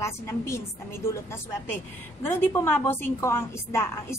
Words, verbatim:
klase ng beans na may dulot na swerte. Ganon din po mga bossing ko ang isda. Ang isda